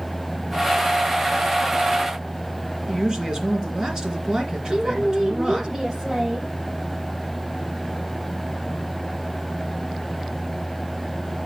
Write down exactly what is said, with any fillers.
He usually is one of the last of the Flycatcher family to arrive. You wouldn't leave me to be a slave.